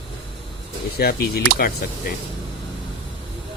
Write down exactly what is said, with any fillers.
इसे आप इजीली काट सकते हैं।